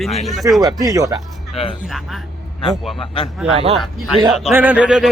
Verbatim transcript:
นี่นี่ฟิลแบบที่หยดอ่ะเอออีหลังอ่ะน่ากลัวมากนั่นอีหลังนั่นนั่นเดี๋ยวเดี๋ยว